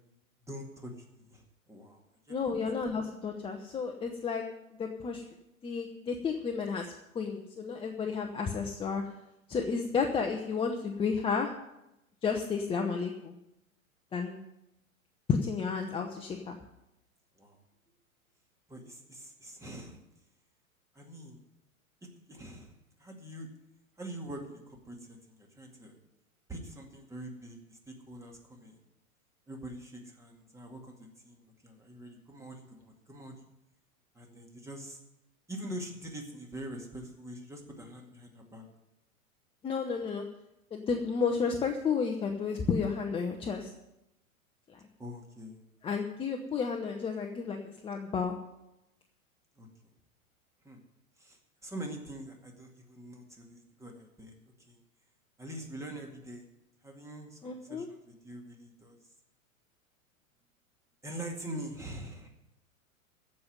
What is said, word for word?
Don't touch me. Wow. I can't No, you're not understand. allowed to touch her. So it's like the push the they take women as queens, so not everybody have access to her. So it's better if you want to greet her, just say salam alaikum than putting your hands out to shake her. Wow. But it's, it's, it's I mean, it, it, how do you how do you work in a corporate setting? You're trying to pitch something very big, stakeholders come in, everybody shakes hands, ah, welcome to the team, okay, are you ready? Good morning, good morning, good morning. And then you just even though she did it in a very respectful way, she just put her hand behind her back. No, no, no, no. The most respectful way you can do is put your hand on your chest, like, Okay, and give put your hand on your chest and give like a slight bow. okay. Hmm. So many things that I don't even know till this God I beg. Okay. At least we learn every day. Having some Mm-hmm. sessions with you really does enlighten me.